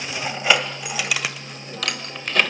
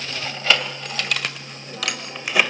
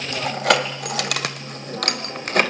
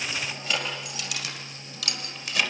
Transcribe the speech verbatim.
(no speech)